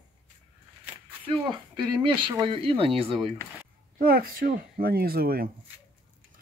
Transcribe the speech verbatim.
Все перемешиваю и нанизываю. Так, все нанизываем.